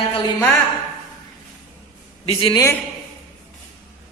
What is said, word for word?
Yang kelima, di sini